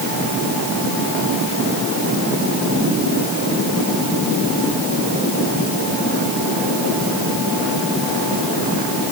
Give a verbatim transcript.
(no speech)